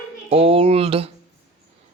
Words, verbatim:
old